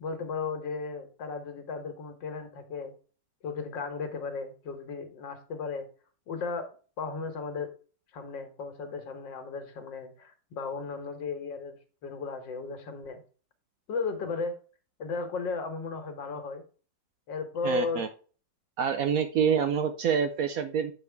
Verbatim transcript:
বলতে পারো যে তারা যদি তাদের কোনো ট্যালেন্ট থাকে, কেউ যদি গান গাইতে পারে, কেউ যদি নাচতে পারে, ওটা পারফরমেন্স আমাদের সামনে, প্রফেসরদের সামনে, আমাদের সামনে, বা অন্যান্য যে ইয়ারের স্টুডেন্ট গুলো আসে ওদের সামনে তুলে ধরতে পারে। এটা করলে আমার মনে হয় ভালো হয়। হ্যাঁ, এরপর হ্যাঁ। আর এমনি কি আমরা হচ্ছে ফ্রেশারদের